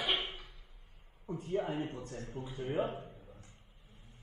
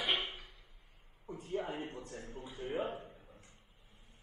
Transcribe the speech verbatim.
Und hier eine Prozentpunkt höher.